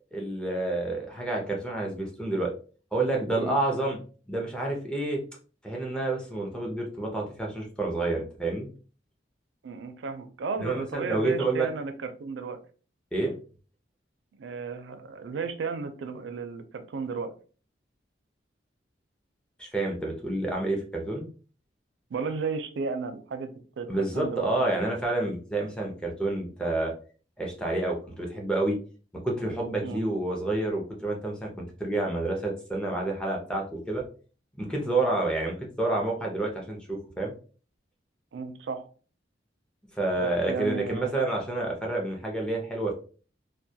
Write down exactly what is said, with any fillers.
ال- حاجه على الكرتون على سبيستون دلوقتي، هقول لك ده مم. الاعظم، ده مش عارف ايه، في حين ان انا بس مرتبط بيه ارتباط عاطفي عشان شفته وانا صغير، انت فاهمني. مم. فاهمك. اه ده انما ده مثلا طبيعي، لو زي جيت اقول اشتياقنا لك للكرتون دلوقتي. ايه. آه، زي اشتياقنا للتلو... للكرتون دلوقتي. مش فاهم انت بتقول لي اعمل ايه في الكرتون. بقولك زي اشتياقنا لحاجة الكرتون بالظبط اه، دلوقتي. يعني انا فعلا بتلاقي مثلا كرتون انت عشت عليه او كنت بتحبه قوي، من كتر حبك ليه مم. وهو صغير، وكتر ما انت مثلا كنت بترجع من المدرسه تستنى ميعاد الحلقه بتاعته وكده، ممكن تدور على يعني ممكن تدور على موقع دلوقتي عشان تشوفه، فاهم. مم. صح. ف بس لكن لكن يعني مثلا عشان افرق بين الحاجه اللي هي الحلوه